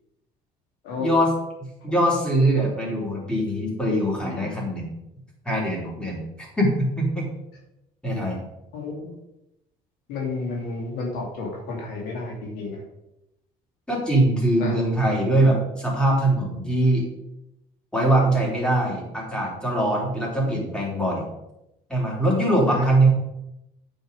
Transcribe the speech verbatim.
แล้วยอดยอดซื้อเนี่ยไปดูปีนี้เปอร์ยูขายได้คันหนึ่งห้าเดือนหกเดือนในไทยเขามันมันมันตอบโจทย์กับคนไทยไม่ได้จริงๆนะก็จริงคือแต่เมืองไทยด้วยแบบสภาพถนนที่ไว้วางใจไม่ได้อากาศก็ร้อนแล้วก็เปลี่ยนแปลงบ่อยใช่ไหมรถยุโรปบางคันยังใช่